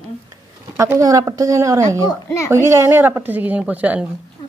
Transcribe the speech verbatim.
Aku sing ora pedes enek ora iki. Oh iki kayane ora pedes iki sing pojokan iki.